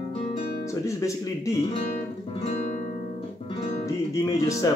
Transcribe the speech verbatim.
So this is basically D, D, D major seven.